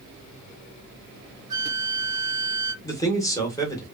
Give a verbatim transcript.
The thing is self-evident.